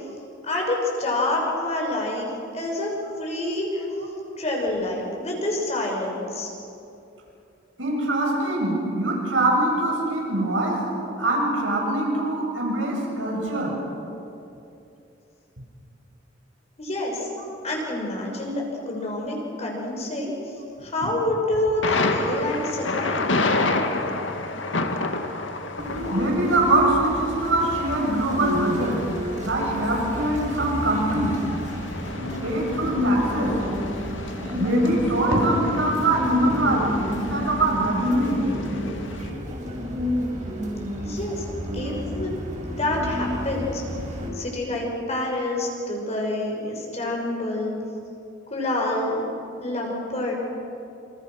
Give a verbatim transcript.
At the start of my life is a free travel life with the silence. Interesting. You're traveling to escape noise. I'm traveling to embrace culture. Yes, and imagine the economic currency. How would uh, the airline survive? Maybe the world switches to a shared global budget, like healthcare in some countries, paid through taxes. Maybe tourism becomes a human right instead of a luxury. Yes, if that happens, city like Paris, Dubai, Istanbul, Kuala Lumpur